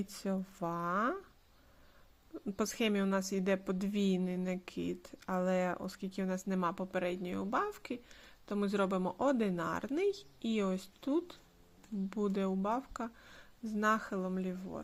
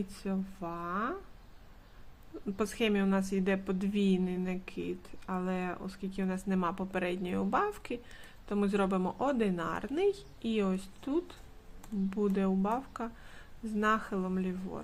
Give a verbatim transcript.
Лицьова. По схемі у нас йде подвійний накид, але оскільки у нас нема попередньої убавки, то ми зробимо одинарний, і ось тут буде убавка з нахилом ліворуч.